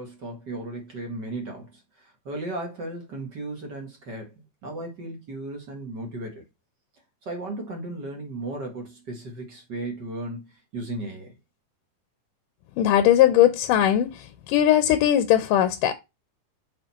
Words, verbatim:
First topic already cleared many doubts. Earlier, I felt confused and scared. Now I feel curious and motivated. So I want to continue learning more about specific way to earn using A I. That is a good sign. Curiosity is the first step.